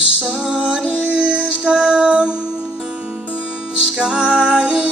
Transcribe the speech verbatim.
sun is down, the sky is